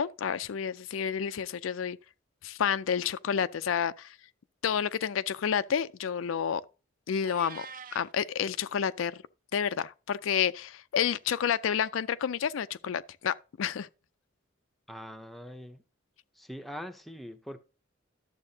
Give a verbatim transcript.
Ay, su vida, es así de delicioso. Yo soy fan del chocolate. O sea, todo lo que tenga chocolate, yo lo, lo amo. Am- e- El, chocolate r- de verdad. Porque el chocolate blanco, entre comillas, no es chocolate. No. Ay, sí, ah, sí,